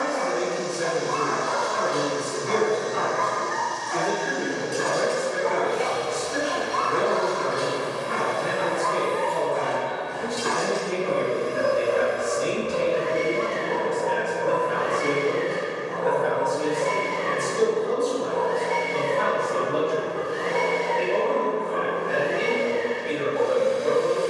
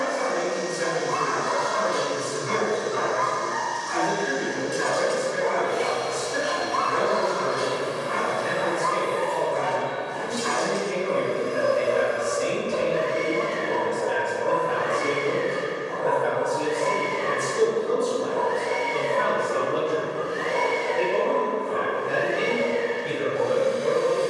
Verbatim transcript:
They overlook the fact that in either oil, petroleum,